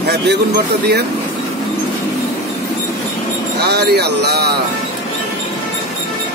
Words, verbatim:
হ্যাঁ বেগুন ভর্তা দিয়ে। আরে আল্লাহ